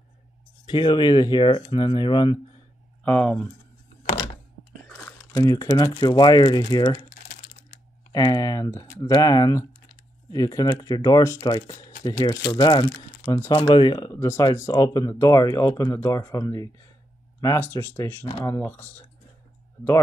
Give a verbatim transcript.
P O V to here, and then they run, um, then you connect your wire to here, and then you connect your door strike to here. So then when somebody decides to open the door, you open the door from the master station, unlocks the door.